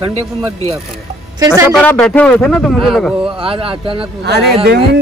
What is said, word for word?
Sunday को मत दिया करो। फिर संडे पर आप बैठे हुए थे ना तो मुझे लगा वो आज अचानक। अरे